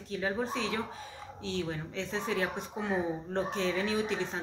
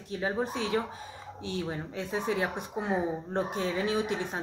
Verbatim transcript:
alquila el bolsillo y bueno, ese sería pues como lo que he venido utilizando.